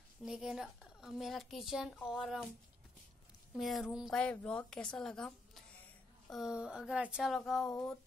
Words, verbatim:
लेकिन मेरा किचन और मेरे रूम का ये ब्लॉग कैसा लगा, अगर अच्छा लगा हो